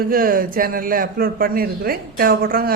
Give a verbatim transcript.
சேனல்ல அப்லோட் பண்ணியிருக்கிறேன். தேவைப்படுறவங்க